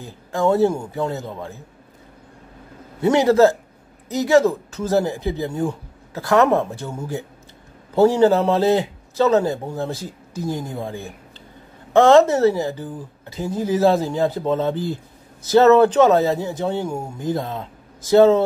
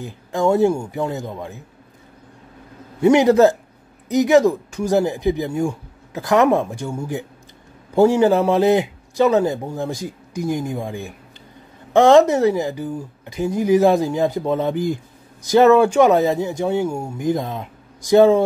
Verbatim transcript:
အန်အောချင်းကိုပြောင်းလဲသွားပါတယ်မိမိတသက်ဤကဲ့သို့ထူးဆန်းတဲ့အဖြစ်ပြမျိုးတစ်ခါမှမကြုံဘူးခဲ့ဘုန်းကြီးမျက်နှာမှာလည်းကြောက်လန့်တဲ့ပုံစံမရှိတည်ငြိမ်နေပါတယ်အားသိစိတ်နဲ့အတူအထင်ကြီးလေးစားစီများဖြစ်ပေါ်လာပြီးဆရာတော်ကြွလာရခြင်းအကြောင်းရင်းကိုမေးတာဆရာတော်